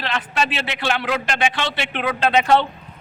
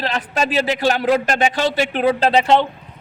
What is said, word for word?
রাস্তা দিয়ে দেখলাম, রোডটা দেখাও তো একটু, রোডটা দেখাও।